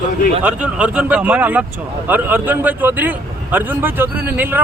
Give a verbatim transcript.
અર્જુન અર્જુનભાઈ અર્જુનભાઈ ચૌધરી અર્જુનભાઈ ચૌધરી ને નીલરામ